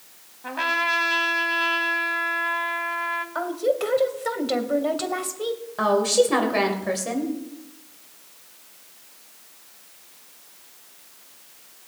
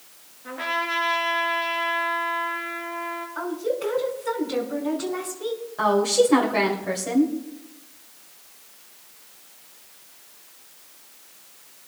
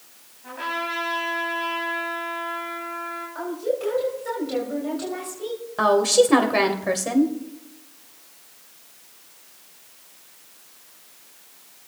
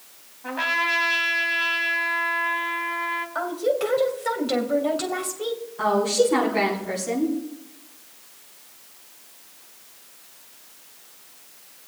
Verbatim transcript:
Oh, you go to Thunder, Bruno Gillespie? Oh, she's not a grand person.